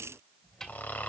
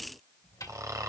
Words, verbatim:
(no speech)